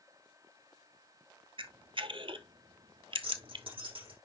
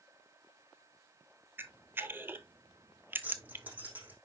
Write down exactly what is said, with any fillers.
(no speech)